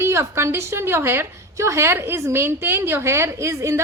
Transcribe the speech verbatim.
You have conditioned your hair. Your hair is maintained. Your hair is in the